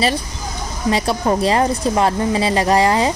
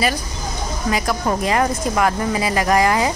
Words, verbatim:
makeup हो गया और उसके बाद में मैंने लगाया है